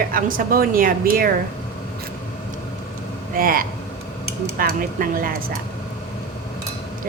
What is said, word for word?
Ang sabaw niya, beer. Bleh. Ang pangit ng lasa.